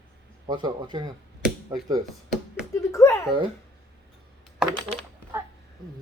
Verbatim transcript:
Watch out, watch your hand. Like this. It's gonna crack. Okay.